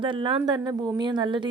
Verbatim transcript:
അതെല്ലാം തന്നെ ഭൂമിയെ നല്ല